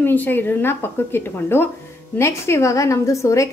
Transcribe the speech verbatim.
ನಿಮಿಷ ಇದನ್ನ ಪಕ್ಕಕ್ಕೆ ಇಟ್ಕೊಂಡು ನೆಕ್ಸ್ಟ್ ಇವಾಗ ನಮ್ದು ಸೋರೆಕಾಯಿ